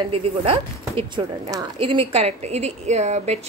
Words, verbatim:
అండి ఇది కూడా ఇది చూడండి ఇది మీకు కరెక్ట్ ఇది బెడ్